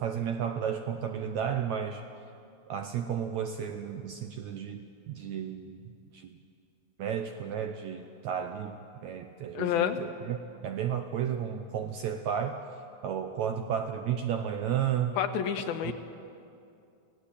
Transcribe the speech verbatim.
fazer minha faculdade de contabilidade, mas assim como você, no sentido de, de, de médico, né, de estar ali, né, a gente Aham. é a mesma coisa como, como ser pai. Eu acordo quatro e vinte da manhã, quatro e vinte da manhã.